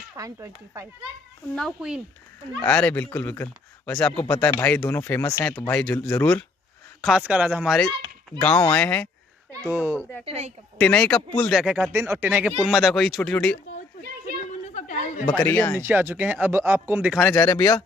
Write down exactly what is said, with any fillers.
and twenty-five. Now queen. अरे बिल्कुल बिल्कुल। वैसे आपको पता है भाई दोनों फेमस हैं, तो भाई ज़रूर, खासकर आज हमारे गांव आए हैं तो टेनई का पुल देखा खातिर, और टेनई के पुल में देखो ये छोटी छोटी बकरियां नीचे आ चुके हैं। अब आपको हम दिखाने जा रहे हैं भैया